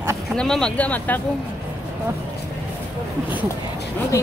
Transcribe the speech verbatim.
Namamaga mata ko.